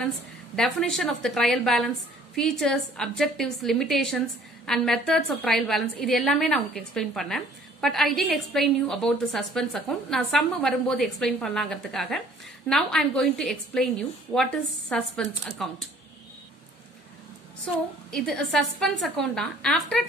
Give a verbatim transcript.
definition of the trial balance, features, objectives, limitations and methods of trial balance. இது எல்லாமே நான் உங்களுக்கு explain பண்ணேன். But I didn't explain you about the suspense account. நான் sum வரும்போது explain பண்ணலாங்கிறதுக்காக now I am going to explain you what is suspense account. So இது suspense account தான். After